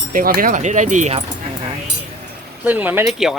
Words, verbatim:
เป็นความคิดสร้างสรรค์ที่ได้ดีครับซึ่งมันไม่ได้เกี่ยวกับ